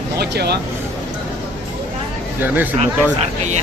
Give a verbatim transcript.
Noche va. Ya en ese motor.